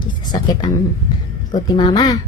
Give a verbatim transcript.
Sakit ang likod ni Mama.